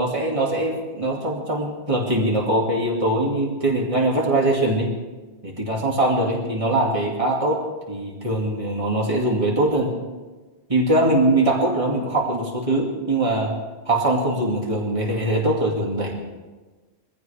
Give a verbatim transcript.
nó sẽ nó sẽ nó trong trong lập trình thì nó có cái yếu tố như tên mình gọi là virtualization ấy, để tính toán song song được ấy, thì nó làm cái khá tốt, thì thường thì nó nó sẽ dùng cái tốt hơn. Thì thực ra mình mình đọc code đó mình cũng học được một số thứ, nhưng mà học xong không dùng thường để thế tốt rồi thường đẩy